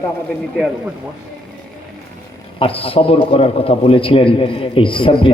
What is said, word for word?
আমাদের নিতে হবে। আর সবর করার কথা বলেছিলেন, এই সবর